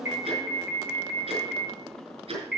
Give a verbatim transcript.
(no speech)